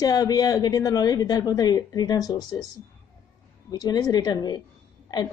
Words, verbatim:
uh, we are getting the knowledge with the help of the written sources. Which one is written way? And